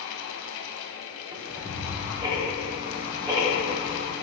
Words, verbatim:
(no speech)